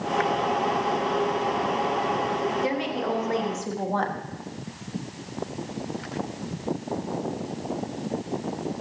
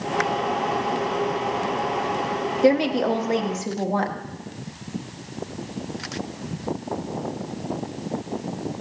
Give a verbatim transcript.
There may be old ladies who will want